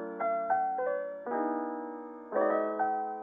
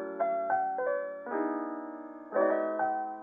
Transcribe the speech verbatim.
(no speech)